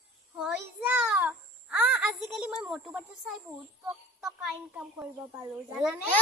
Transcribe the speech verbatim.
হৈ যা আ আজিকালি মই মোটু পাতলু চাই বহুত টকা ইনকাম কৰিব পাৰো জানানে